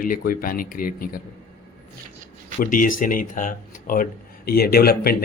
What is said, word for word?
लिए कोई panic create नहीं कर रहा। वो डीएसए नहीं था और ये डेवलपमेंट